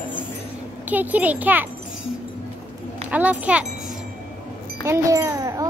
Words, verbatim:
Kitty, kitty, cats. I love cats. And they're all